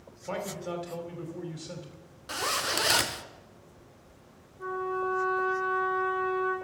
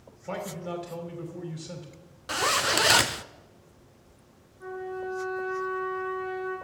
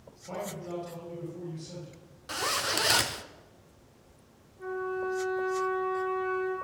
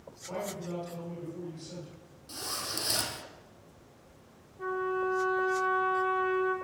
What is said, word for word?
Why did you not tell me before you sent it?